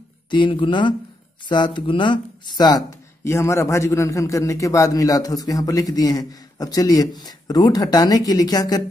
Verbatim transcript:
तीन गुना सात गुना सात, ये हमारा अभाज्य गुणनखंड करने के बाद मिला था, उसको यहाँ पर लिख दिए हैं। अब चलिए रूट हटाने के लिए क्या करते